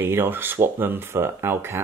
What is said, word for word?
You'd swap them for Alcat.